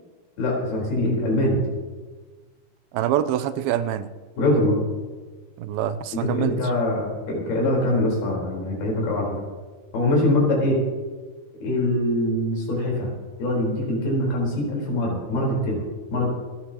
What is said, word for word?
لا صيدلي الماني. انا برضو دخلت في الماني. بجد والله. والله بس ما انت انت كملتش. ك- كإدارة كامل يا اسطى، يعني هيفهمك قوي على فكرة. هو ماشي بمبدأ ايه؟ السلحفة يقعد يديك الكلمة خمسين ألف مرة، مرة تكتبها مرة.